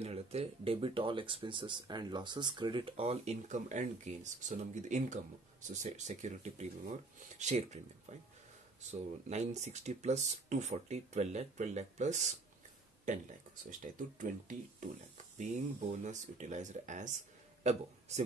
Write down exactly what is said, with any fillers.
ಹೇಳುತ್ತೆ debit all expenses and losses, credit all income and gains. So ನಮ್ಗೆ ಇದು income, so security premium R share premium. Fine. So nine sixty plus two forty twelve lac, twelve lac plus ten lac, so ಎಷ್ಟಾಯ್ತು twenty two lac. Being bonus utilised as ಅಬೋ.